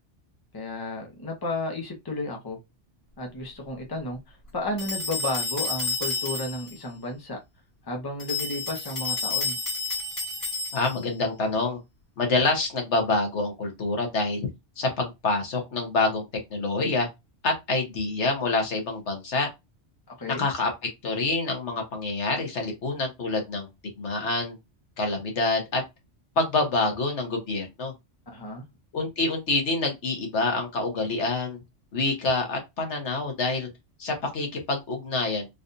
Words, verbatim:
Kaya napaisip tuloy ako at gusto kong itanong, paano nagbabago ang kultura ng isang bansa habang lumilipas ang mga taon? Ah, magandang tanong. Madalas nagbabago ang kultura dahil sa pagpasok ng bagong teknolohiya at idea mula sa ibang bansa. Okay? Nakakaapekto rin ang mga pangyayari sa lipunan tulad ng digmaan, kalamidad at pagbabago ng gobyerno. Aha. Unti-unti din nag-iiba ang kaugalian, wika at pananaw dahil sa pakikipag-ugnayan